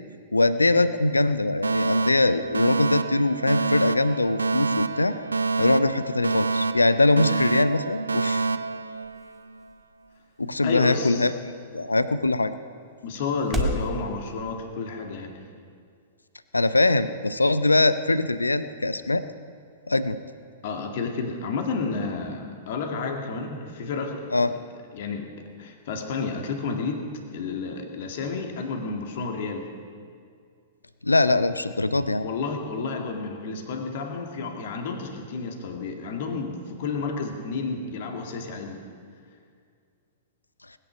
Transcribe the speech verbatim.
وانديه بقى كمان جامده، يعني انديه الراجل ده اديله فاهم فرقه جامده وفلوس وبتاع، هيروح في حته تاني خالص. يعني ده لو مسك الريال مثلا اوف، اقسم بالله ايوه هياكل بس هياكل هياكل كل حاجه. بس هو دلوقتي هو مع برشلونه واكل كل حاجه يعني. انا فاهم، بس قصدي بقى فرقه الريال كاسماء اجمد. اه كده كده عامه. آه، اقول لك على حاجه كمان في فرق اه يعني. في اسبانيا اتلتيكو مدريد ال- الاسامي اجمد من برشلونه والريال. لا لا لا، مش الدرجات دي يا عم. والله والله اجمد منهم. السكواد بتاعهم في ع- يعني عندهم تشكيلتين يا اسطى، بي- عندهم في كل مركز اتنين يلعبوا اساسي عادي.